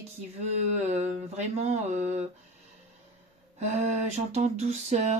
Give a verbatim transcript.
qui veut euh, vraiment... Euh, euh, j'entends douceur,